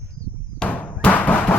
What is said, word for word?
(no speech)